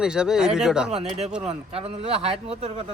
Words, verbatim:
হিসাবে এই ভিডিওটা কারণ হলো হায়াত মতের কথা